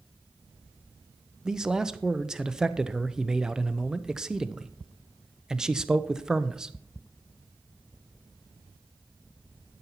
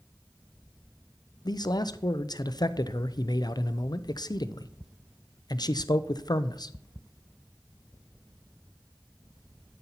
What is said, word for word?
These last words had affected her, he made out in a moment, exceedingly, and she spoke with firmness.